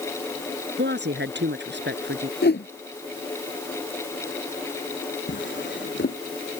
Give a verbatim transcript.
Flossie had too much respect for Dean.